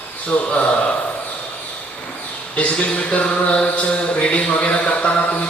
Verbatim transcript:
so decibel मीटरचे reading वगैरे करताना तुम्ही